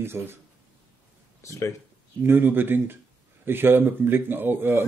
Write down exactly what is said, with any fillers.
Das ist schlecht. Nö, nur bedingt. Ich höre mit dem linken Auge, äh,